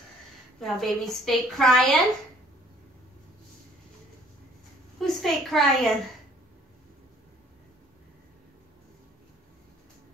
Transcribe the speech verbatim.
Now baby's fake crying. Who's fake crying?